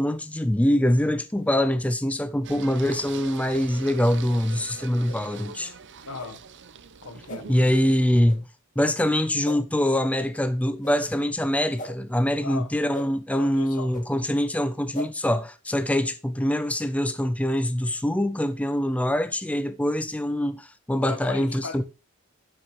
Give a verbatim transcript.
um monte de liga, virou tipo o Valorant assim, só que um pouco uma versão mais legal do, do sistema do Valorant. E aí, basicamente juntou a América do, basicamente a América, a América inteira é um, é um continente, é um continente só. Só que aí, tipo, primeiro você vê os campeões do Sul, campeão do Norte, e aí depois tem um, uma batalha entre os campeões.